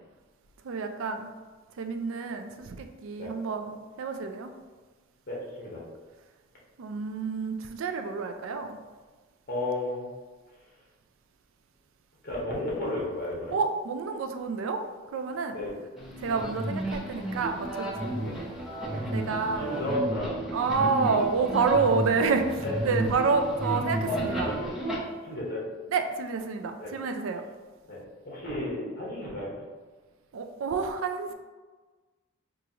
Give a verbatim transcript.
저희 약간 재밌는 수수께끼 네. 한번 해보실래요? 네, 좋습니다. 음, 주제를 뭘로 할까요? 어, 그냥 먹는 걸로 해볼까요? 어? 먹는 거 좋은데요? 그러면은 네. 제가 먼저 생각할 테니까 맞춰주세요. 제가 아, 오, 바로 네, 네, 바로 저 생각했습니다. 준비됐어요? 네, 준비됐습니다. 네. 질문해주세요. 네, 혹시 한식인가요? 어? 어? 한